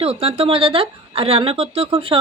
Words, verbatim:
অত্যন্ত মজাদার আর রান্না করতেও খুব সহজ।